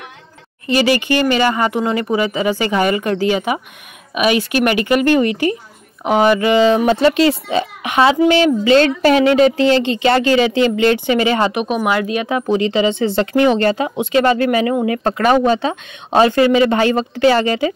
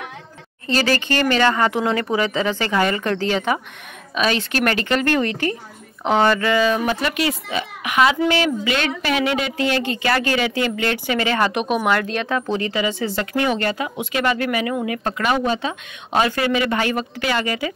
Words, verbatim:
ये देखिए मेरा हाथ उन्होंने पूरा तरह से घायल कर दिया था। इसकी मेडिकल भी हुई थी और मतलब कि इस हाथ में ब्लेड पहने रहती हैं कि क्या की रहती हैं, ब्लेड से मेरे हाथों को मार दिया था, पूरी तरह से ज़ख्मी हो गया था। उसके बाद भी मैंने उन्हें पकड़ा हुआ था और फिर मेरे भाई वक्त पे आ गए थे